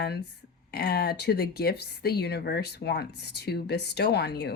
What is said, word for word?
uh, to the gifts the universe wants to bestow on you.